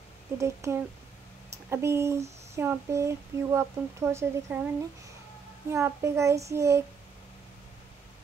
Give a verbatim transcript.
ये देखें, अभी यहाँ पे व्यू आपको थोड़ा सा दिखाया मैंने। यहाँ पे गाइस ये